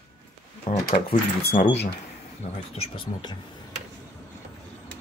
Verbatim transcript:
как выглядит снаружи. Давайте тоже посмотрим.